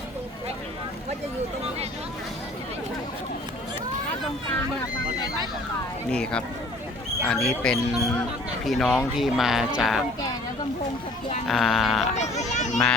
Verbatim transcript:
ว่าจะอยู่ตรงนี้ตรงกลางนี่ครับอันนี้เป็นพี่น้องที่มาจากอ่ามา